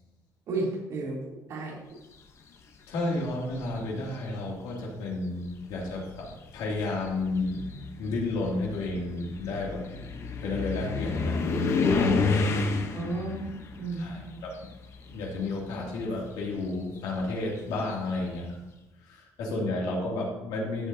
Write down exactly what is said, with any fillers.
อุ้ยลืมใต้ถ้าย้อนเวลาไปได้เราก็จะเป็นอยากจะพยายามดิ้นรนให้ตัวเองได้แบบเป็นอะไรได้เพียงแบบอยากจะมีโอกาสที่จะแบบไปอยู่ต่างประเทศบ้างอะไรอย่างเงี้ยแต่ส่วนใหญ่เราก็แบบไม่